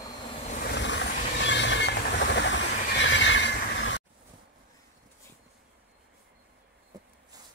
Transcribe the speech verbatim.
(no speech)